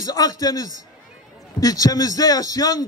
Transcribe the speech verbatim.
Akdeniz ilçemizde yaşayan